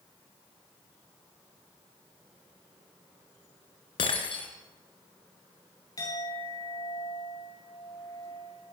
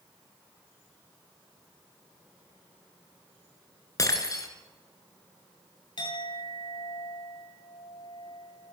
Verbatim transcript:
(no speech)